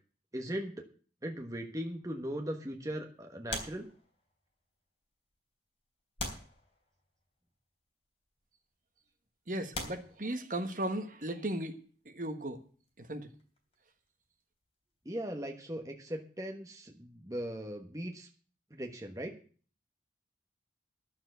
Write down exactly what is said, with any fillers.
Isn't it waiting to know the future uh, natural? Yes, but peace comes from letting y- you go, isn't it? Yeah, like so acceptance uh, beats protection, right?